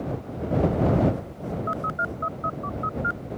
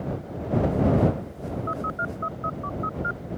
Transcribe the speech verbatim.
(no speech)